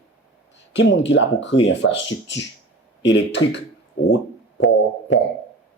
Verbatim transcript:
Qui monde qui là pour créer infrastructure électrique, route, port, pont.